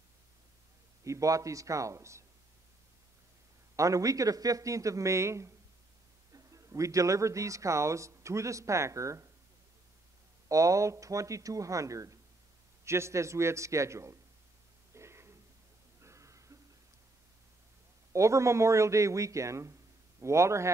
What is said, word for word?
He bought these cows. On the week of the fifteenth of May, we delivered these cows to this packer, all twenty-two hundred, just as we had scheduled. Over Memorial Day weekend, Walter had